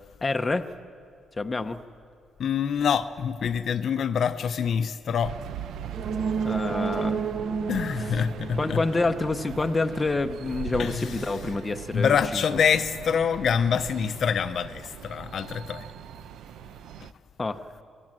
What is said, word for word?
R? Ce l'abbiamo? No, quindi ti aggiungo il braccio sinistro. Uh, quante, quante altre, possi quante altre diciamo, possibilità ho prima di essere... Braccio cinque? Destro, gamba sinistra, gamba destra. Altre tre. Oh.